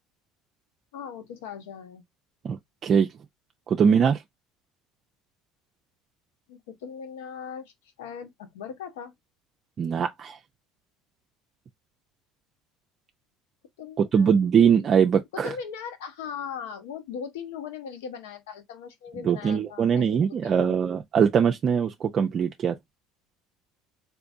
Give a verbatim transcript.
हाँ वो तो शाहजहाँ है। ओके। कुतुब मीनार। कुतुब मीनार शायद अकबर का था। ना। कुतुब मीनार। कुतुबुद्दीन ऐबक। कुतुब मीनार हाँ वो दो तीन लोगों ने मिलके बनाया था, अल्तमश ने भी दो तीन बनाया लोगों था, ने ऐसे नहीं, कुछ तो था। अ, अल्तमश ने उसको कंप्लीट किया था।